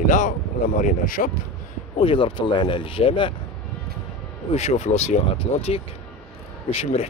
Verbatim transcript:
هنا لا مارينا شوب، وجي ضربت الله هنا للجامع ويشوف لوسيون اتلانتيك ويشم ريحة